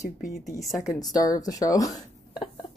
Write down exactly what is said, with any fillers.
to be the second star of the show.